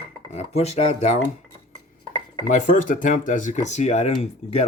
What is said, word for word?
And I push that down. My first attempt, as you can see, I didn't get